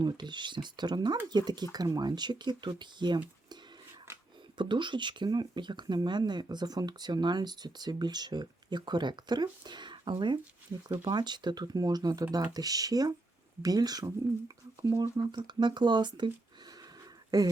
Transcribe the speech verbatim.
Внутрішня сторона, є такі карманчики, тут є подушечки, ну, як на мене, за функціональністю це більше як коректори, але, як ви бачите, тут можна додати ще більшу, так можна так накласти